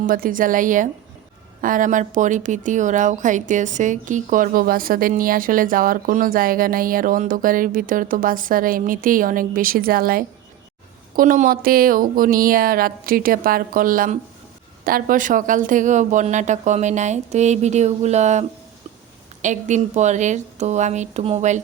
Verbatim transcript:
মোমবাতি জ্বালাইয়া। আর আমার পরিপিতি ওরাও খাইতেছে। কি করব, বাচ্চাদের নিয়ে আসলে যাওয়ার কোনো জায়গা নাই। আর অন্ধকারের ভিতর তো বাচ্চারা এমনিতেই অনেক বেশি জ্বালায়। কোনো মতে ওগো নিয়ে রাত্রিটা পার করলাম। তারপর সকাল থেকেও বন্যাটা কমে নাই। তো এই ভিডিওগুলো একদিন পরের, তো আমি একটু মোবাইল